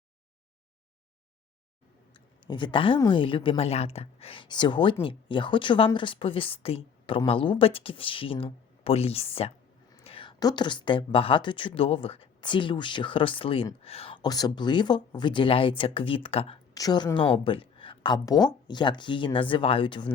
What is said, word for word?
Вітаю, мої любі малята! Сьогодні я хочу вам розповісти про малу батьківщину – Полісся. Тут росте багато чудових, цілющих рослин. Особливо виділяється квітка Чорнобиль, або, як її називають в